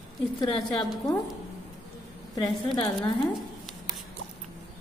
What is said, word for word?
इस तरह से आपको प्रेशर डालना है।